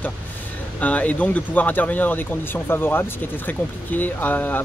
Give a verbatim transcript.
euh, et donc de pouvoir intervenir dans des conditions favorables, ce qui était très compliqué à